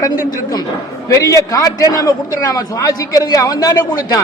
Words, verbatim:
நடந்துட்டு இருக்கும். பெரிய காற்றை நாம கொடுத்துருக்க, நாம சுவாசிக்கிறதுக்கு அவன் தானே கொடுத்தான்.